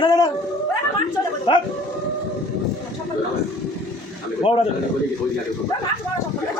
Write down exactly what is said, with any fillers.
না না বাপ বড়